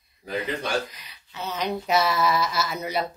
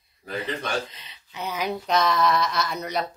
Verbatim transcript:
Merry Christmas. And uh, ano lang